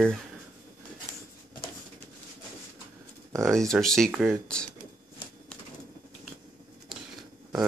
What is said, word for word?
Uh, these are secrets.